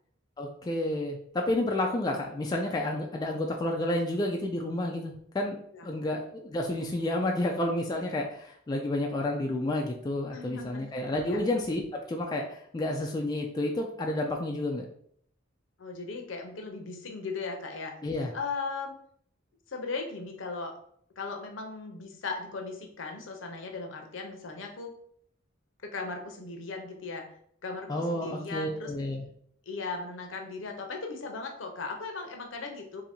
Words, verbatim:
Oke, tapi ini berlaku nggak, Kak? Misalnya kayak ang ada anggota keluarga lain juga gitu di rumah gitu, kan Iya. enggak enggak sunyi-sunyi amat ya kalau misalnya kayak lagi banyak orang di rumah gitu, atau misalnya kayak lagi Iya. hujan sih, tapi cuma kayak nggak sesunyi itu, itu ada dampaknya juga nggak? Oh, jadi kayak mungkin lebih bising gitu ya, Kak, ya? Iya. Mmm, sebenarnya gini, kalau kalau memang bisa dikondisikan suasananya dalam artian misalnya aku ke kamarku sendirian gitu ya, kamarku Oh, oke. sendirian terus iya, menenangkan diri atau apa, itu bisa banget kok, Kak. Aku emang emang kadang gitu.